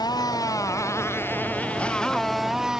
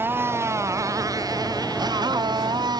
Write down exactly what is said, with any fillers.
(no speech)